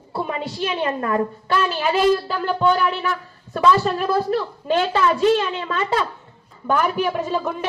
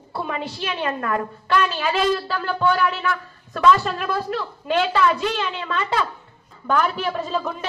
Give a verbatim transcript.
మనిషి అని అన్నారు. కానీ అదే యుద్ధంలో పోరాడిన సుభాష్ చంద్రబోస్ ను నేతాజీ అనే మాట భారతీయ ప్రజల గుండె